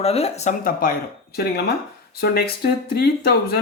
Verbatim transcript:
கூடாது, some தப்பாயிரும். சரிங்களாம்மா? So next three thousand